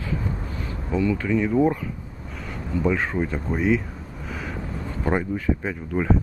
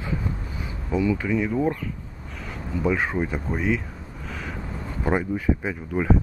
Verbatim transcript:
внутренний двор большой такой, и пройдусь опять вдоль